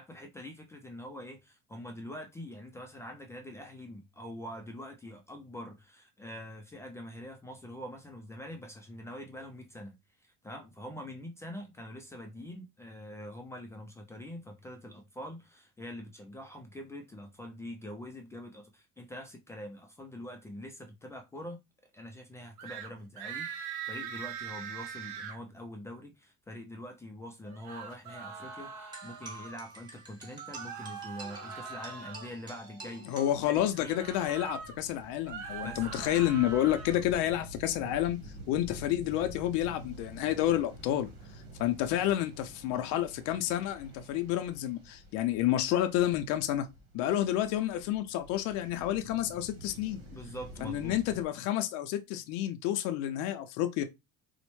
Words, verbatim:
في الحته دي فكره ان هو ايه، هم دلوقتي يعني انت مثلا عندك النادي الاهلي هو دلوقتي اكبر آه، فئه جماهيريه في مصر هو مثلا والزمالك، بس عشان النوادي دي بقى لهم مية سنه. تمام، فهم من مية سنه كانوا لسه بادئين، آه، هم اللي كانوا مسيطرين، فابتدت الاطفال هي اللي بتشجعهم، كبرت الاطفال دي اتجوزت جابت أطفال. انت نفس الكلام، الاطفال دلوقتي اللي لسه بتتابع كوره انا شايف ان هي هتتابع بيراميدز عادي. فريق دلوقتي هو بيواصل ان هو اول دوري، فريق دلوقتي بيواصل ان هو رايح نهائي افريقيا، ممكن يلعب في انتر كونتيننتال، ممكن في كاس العالم للانديه اللي بعد الجاي. هو خلاص ده كده كده هيلعب في كاس العالم. هو انت متخيل ان بقول لك كده كده هيلعب في كاس العالم، وانت فريق دلوقتي هو بيلعب نهائي دوري الابطال. فانت فعلا انت في مرحله في كام سنه انت فريق بيراميدز، يعني المشروع ده ابتدى من كام سنه؟ بقاله دلوقتي هو من ألفين وتسعتاشر، يعني حوالي خمس او ست سنين بالظبط. فان ان انت تبقى في خمس او ست سنين توصل لنهائي افريقيا